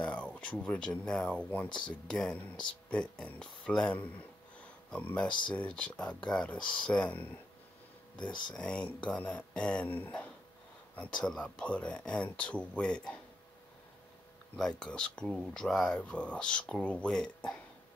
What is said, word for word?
Now, True Original once again, spit and phlegm, a message I gotta send. This ain't gonna end until I put an end to it. Like a screwdriver, screw it.